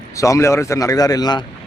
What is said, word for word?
స్వాములు ఎవరైనా సరే నరకదారి వెళ్ళినా